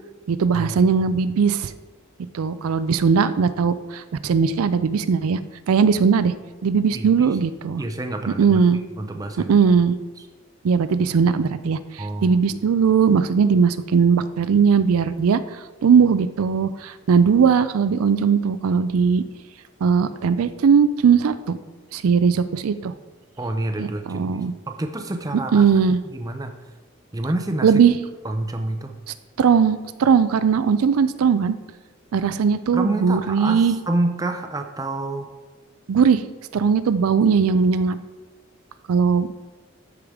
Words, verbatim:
gitu bahasanya ngebibis gitu. Kalau di Sunda nggak tahu bahasa Indonesia ada bibis nggak ya? Kayaknya di Sunda deh, dibibis dulu Bibis. gitu. Ya saya nggak pernah dengar sih Mm-mm. untuk bahasa Indonesia. Mm-mm. Iya berarti di Sunda berarti ya. Oh, Dibibis dulu, maksudnya dimasukin bakterinya biar dia tumbuh gitu. Nah dua kalau di oncom tuh, kalau di eh, tempe cem cuma satu si rhizopus itu oh ini ada dua gitu. jenis. Oke, terus secara rasa itu Mm-mm. gimana? Gimana sih nasi Lebih oncom itu? strong, strong karena oncom kan strong kan. Rasanya tuh Strong itu apa? gurih, Asam kah atau gurih. Strongnya tuh baunya yang menyengat. Kalau